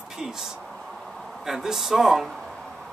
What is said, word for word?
peace. And this song